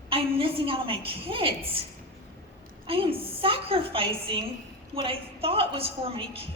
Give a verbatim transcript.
I'm missing out on my kids. I am sacrificing what I thought was for my